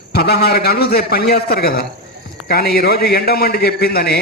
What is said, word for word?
పదహారు గంటలు సేపు పనిచేస్తారు కదా, కానీ ఈరోజు ఎండోమెంట్ చెప్పిందని